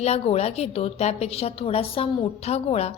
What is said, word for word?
ला गोळा घेतो त्यापेक्षा थोडासा मोठा गोळा